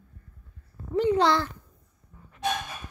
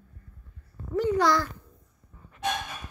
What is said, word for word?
Mình là